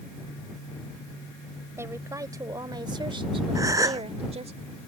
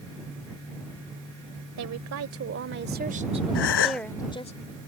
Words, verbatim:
They replied to all my assertions with a stare and a gesture.